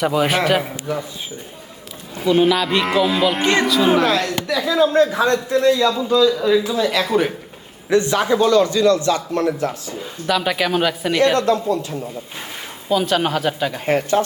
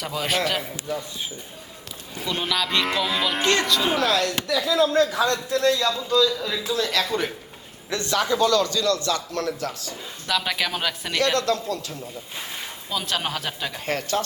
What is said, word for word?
বয়সটা কোনো নাভি কম্বল কিছু নাই, দেখেন আপনি ঘাড়ের তেলে ইয়াবুন তো একদম অ্যাকুরেট, যাকে বলে অরিজিনাল জাত মানে জার্সি। দামটা কেমন রাখছেন? এটার দাম পঞ্চান্ন হাজার টাকা। পঞ্চান্ন হাজার টাকা, হ্যাঁ।